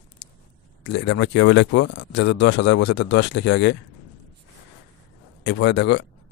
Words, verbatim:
তাহলে এটা আমরা কীভাবে লিখবো? যাতে দশ হাজার বসে তার দশ লিখে আগে। এরপরে দেখো